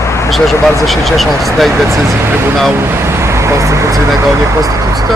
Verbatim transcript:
Myślę, że bardzo się cieszą z tej decyzji Trybunału Konstytucyjnego o niekonstytucyjności.